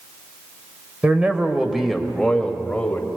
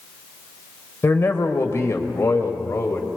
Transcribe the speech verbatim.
There never will be a royal road